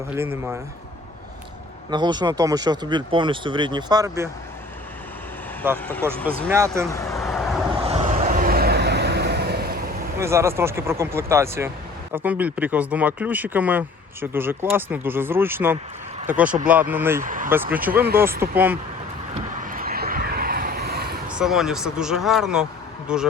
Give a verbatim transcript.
взагалі немає. Наголошу на тому, що автомобіль повністю в рідній фарбі. Дах також без вмятин. Ну і зараз трошки про комплектацію. Автомобіль приїхав з двома ключиками, що дуже класно, дуже зручно. Також обладнаний безключовим доступом. В салоні все дуже гарно, дуже